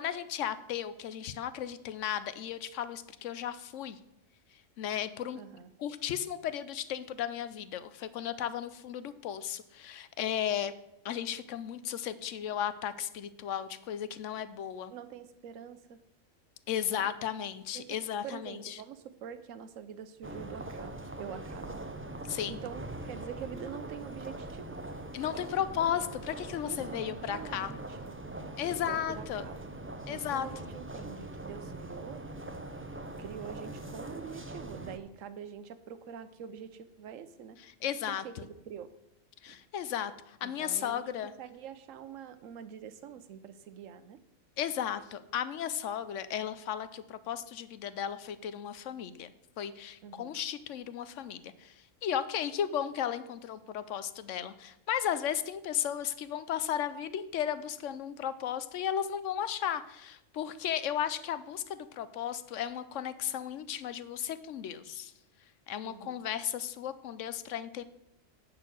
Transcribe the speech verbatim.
a gente é ateu, que a gente não acredita em nada, e eu te falo isso porque eu já fui, né, por um uhum. curtíssimo período de tempo da minha vida, foi quando eu estava no fundo do poço. É, a gente fica muito suscetível a ataque espiritual, de coisa que não é boa. Não tem esperança. Exatamente, e, exatamente. Exemplo, vamos supor que a nossa vida surgiu do acaso, pelo acaso. Sim. Então, quer dizer que a vida não tem objetivo. E não tem propósito. Pra que, que você veio pra cá? Exato, exato. Deus criou, criou a gente com um objetivo. Daí cabe a gente a procurar que objetivo vai esse, né? Exato. Por que que ele criou? Exato. A minha então, sogra... A gente consegue achar uma, uma direção, assim, pra se guiar, né? Exato. A minha sogra, ela fala que o propósito de vida dela foi ter uma família. Foi uhum. constituir uma família. E ok, que bom que ela encontrou o propósito dela. Mas às vezes tem pessoas que vão passar a vida inteira buscando um propósito e elas não vão achar. Porque eu acho que a busca do propósito é uma conexão íntima de você com Deus. É uma conversa sua com Deus para entender